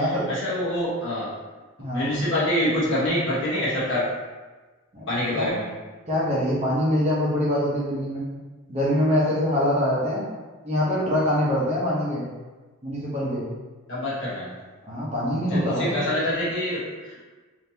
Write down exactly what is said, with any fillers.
अच्छा वो अ, हाँ। म्युनिसिपैलिटी कुछ करने करती नहीं है सरकार पानी के क्या बारे में? क्या कह रही है, पानी मिल जाए बहुत बड़ी बात होती है दिल्ली में। गर्मियों में ऐसे ऐसे हालात आ जाते हैं कि यहाँ पे ट्रक आने पड़ते हैं पानी के, म्यूनिसिपल के। क्या बात कर रहा है? हाँ, पानी नहीं अच्छा होता दूसरी भाई। का साथ रहते कि